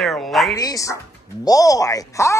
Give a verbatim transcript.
there, ladies. Boy, hi.